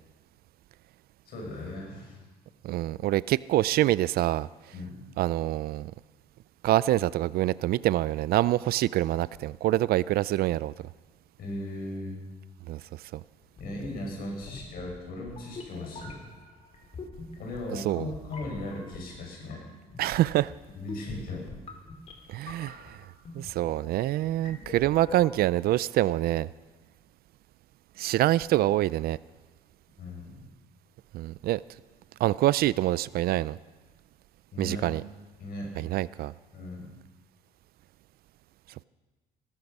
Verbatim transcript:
そうだよね。うん、俺結構趣味でさ、うん。あのーカーセンサーとかグーネット見てまうよね。何も欲しい車なくてもこれとかいくらするんやろうとか。えー、そうそうそいや、いいな、その知識あると。俺も知識欲しい。俺はう。もうカモ、そカモになる気しかしない。見てみたい。うそうね、車関係はねどうしてもね知らん人が多いでね。うん。うん、えあの詳しい友達とかいないの？身いない。近に。いない。あ、いないか。うん。そ